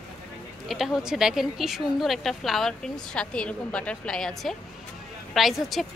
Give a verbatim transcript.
এটা হচ্ছে দেখেন কি সুন্দর একটা ফ্লাওয়ার প্রিন্টস, সাথে এরকম বাটারফ্লাই আছে। প্রাইস হচ্ছে